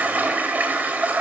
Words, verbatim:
(no speech)